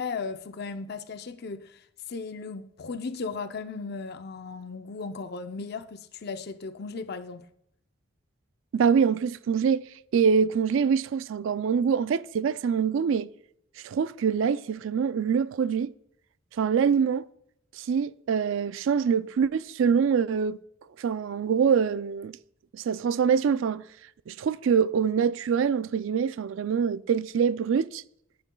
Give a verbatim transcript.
Euh, faut quand même pas se cacher que c'est le produit qui aura quand même euh, un goût encore euh, meilleur que si tu l'achètes euh, congelé par exemple. Bah oui, en plus congelé. Et congelé, oui, je trouve que c'est encore moins de goût. En fait, c'est pas que ça manque de goût, mais je trouve que l'ail, c'est vraiment le produit, enfin l'aliment qui euh, change le plus selon, euh, enfin en gros, euh, sa transformation. Enfin, je trouve que au naturel, entre guillemets, enfin vraiment euh, tel qu'il est brut.